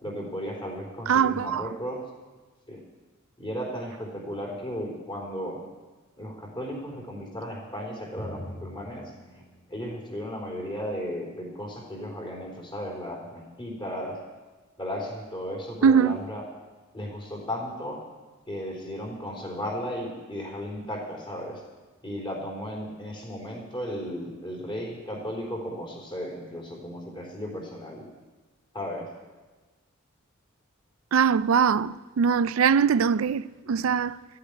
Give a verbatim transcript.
lo que podrías tal vez Ah, conseguir en Mario wow. Bros. Sí. Y era tan espectacular que cuando los católicos reconquistaron España y sacaron a los musulmanes, ellos destruyeron la mayoría de, de cosas que ellos habían hecho, ¿sabes? Las mezquitas, palacios y todo eso, pero la Ujú. Alhambra les gustó tanto que decidieron conservarla y, y dejarla intacta, ¿sabes? Y la tomó en, en ese momento el, el rey católico como su sede, incluso como su castillo personal, ¿sabes? Ah, wow. No, realmente tengo que ir. O sea,